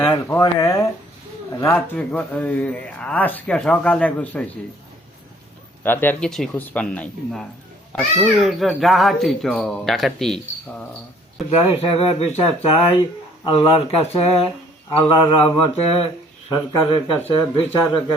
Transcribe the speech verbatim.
তারপরে রাত্রে আজকে সকালে খুঁজতেছি, রাতে আর কিছুই খুঁজ পান নাই? না, ডাকাতি তো ডাকাতি বিচার চাই আল্লাহর কাছে, আল্লাহর রহমতে, সরকারের কাছে, বিচারকের